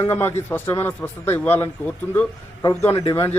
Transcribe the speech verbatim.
మాకు స్పష్టమైన స్పష్టత ఇవ్వాలని కోరుతుంటూ ప్రభుత్వాన్ని డిమాండ్